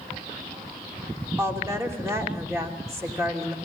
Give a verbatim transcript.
All the better for that, no doubt, said Guardian